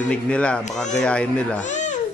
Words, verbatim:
Rinig nila, baka gayahin nila.